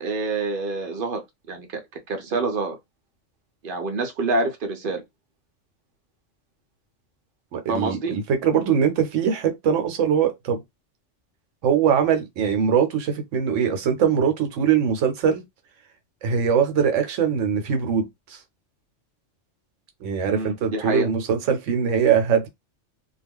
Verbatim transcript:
آه ظهر يعني كرسالة ظهر يعني، والناس كلها عرفت الرسالة. فاهم قصدي؟ الفكرة برضو ان انت في حتة ناقصة، اللي هو طب هو عمل يعني مراته شافت منه ايه؟ اصل انت مراته طول المسلسل هي واخدة رياكشن ان في برود، يعني عارف انت طول المسلسل فيه ان هي هادية،